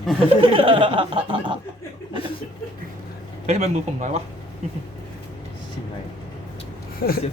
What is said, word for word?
เฮ้ยทำไมมือผมน้อยวะชิมไร